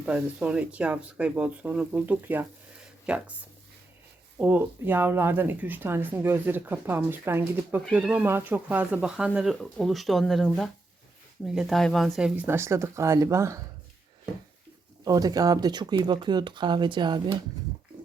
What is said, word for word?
Böyle sonra iki yavrusu kayboldu. Sonra bulduk ya. Ya kızım. O yavrulardan iki üç tanesinin gözleri kapanmış. Ben gidip bakıyordum ama çok fazla bakanları oluştu onların da. Millet hayvan sevgisini aşıladık galiba. Oradaki abi de çok iyi bakıyordu, kahveci abi.